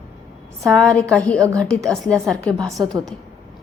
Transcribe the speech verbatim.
सारे काही अघटित असल्यासारखे भासत होते.